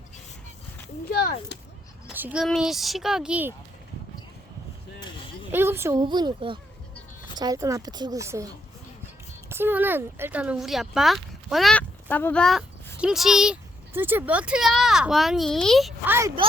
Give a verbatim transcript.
운전. 지금이 시각이 일곱 시 오 분이고요. 자, 일단 아빠 들고 있어요. 티모는 일단은 우리 아빠. 원아, 나봐봐. 김치. 도대체 몇 회야? 완이. 아이, 몇